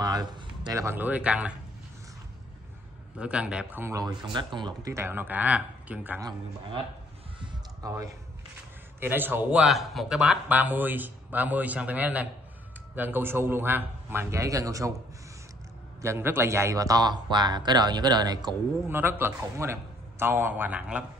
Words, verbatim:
À, đây là phần lưỡi căng này, lưỡi căng đẹp, không lồi không rách không lủng tí tẹo nào cả, chân cẳng là nguyên bản hết. Rồi thì nó sụ một cái bát ba mươi xăng ti mét lên, gân cao su luôn ha, màn giấy gân cao su, gân rất là dày và to, và cái đời những cái đời này cũ nó rất là khủng các em, to và nặng lắm.